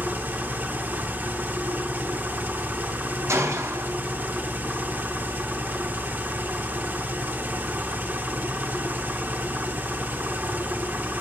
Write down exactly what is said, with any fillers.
(no speech)